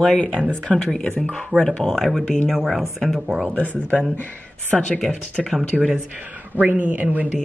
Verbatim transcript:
And this country is incredible. I would be nowhere else in the world. This has been such a gift to come to. It is rainy and windy